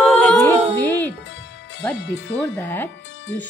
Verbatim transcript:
Wait, wait. But before that, you